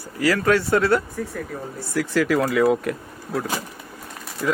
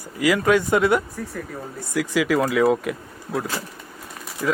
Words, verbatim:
ಏನು price sir ಇದು? Six eighty only. Six eighty only. Okay, good.